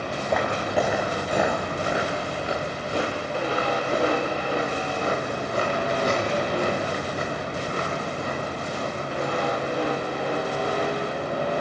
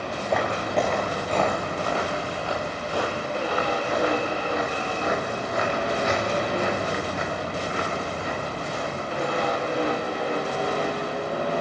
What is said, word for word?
(no speech)